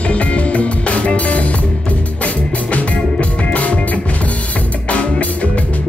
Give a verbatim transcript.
(no speech)